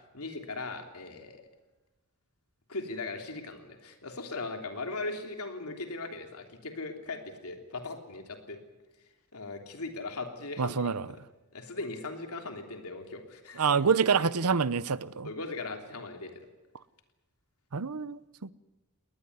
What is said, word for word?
にじから、えー、くじだからしちじかんなんだよ。だそしたらなんか丸々しちじかんぶん抜けてるわけでさ、結局帰ってきてパタッと寝ちゃって、あ気づいたらはちじはん。まあそうなるわ。すでにさんじかんはん寝てんだよ、今日。ああ、ごじからはちじはんまで寝てたってこと？ごじからはちじはんまで寝てた。なるほどね。そう。